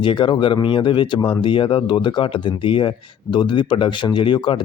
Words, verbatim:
ਜੇਕਰ ਉਹ ਗਰਮੀਆਂ ਦੇ ਵਿੱਚ ਬਣਦੀ ਹੈ ਤਾਂ ਦੁੱਧ ਘੱਟ ਦਿੰਦੀ ਹੈ, ਦੁੱਧ ਦੀ ਪ੍ਰੋਡਕਸ਼ਨ ਜਿਹੜੀ ਉਹ ਘੱਟ